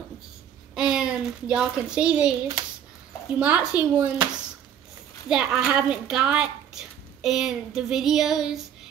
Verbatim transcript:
And y'all can see these. You might see ones that I haven't got in the videos